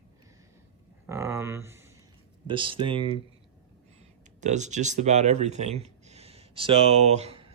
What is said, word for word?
Um, this thing does just about everything. So